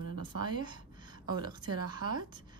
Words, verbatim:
النصايح أو الاقتراحات